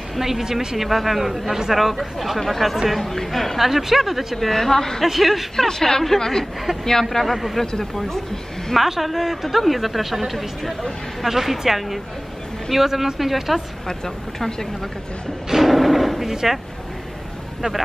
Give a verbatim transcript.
No i widzimy się niebawem, może za rok, w przyszłe wakacje. No, ale że przyjadę do ciebie, Aha. ja cię już proszę. Ja mam, nie mam prawa powrotu do Polski. Masz, ale to do mnie zapraszam oczywiście. Masz oficjalnie. Miło ze mną spędziłaś czas? Bardzo, poczułam się jak na wakacjach. Widzicie? Dobra.